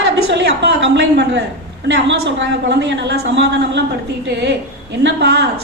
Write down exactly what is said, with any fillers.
அப்படி சொல்லி அப்பா கம்ப்ளைண்ட் பண்றாரு. உடனே அம்மா சொல்றாங்க, குழந்தைய நல்லா சமாதானம் எல்லாம் படுத்திட்டு, என்னப்பா